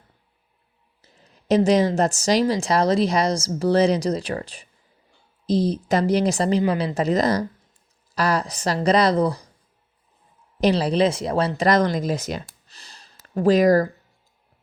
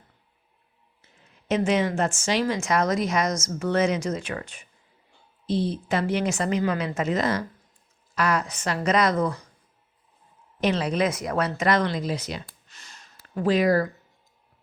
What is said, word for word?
And then that same mentality has bled into the church. Y también esa misma mentalidad ha sangrado en la iglesia o ha entrado en la iglesia, where